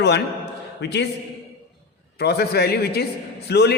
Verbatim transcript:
one which is process value which is slowly